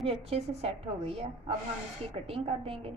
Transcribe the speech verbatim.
ये अच्छे से सेट हो गई है। अब हम इसकी कटिंग कर देंगे।